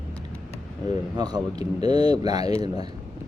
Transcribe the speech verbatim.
เออเฮาเข้าไปกินเด้อปลาเอ้ยซั่นว่า